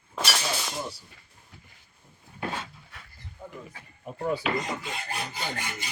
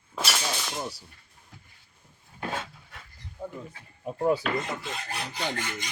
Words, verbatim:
Tá, próximo. A próxima. A próxima.